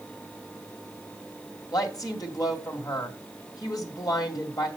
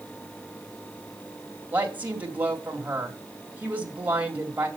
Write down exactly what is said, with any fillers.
Light seemed to glow from her. He was blinded by